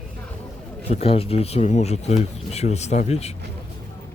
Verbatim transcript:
że każdy sobie może tutaj się rozstawić.